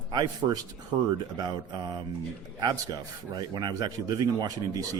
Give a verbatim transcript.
I first heard about um, Abscuff, right, when I was actually living in Washington, D C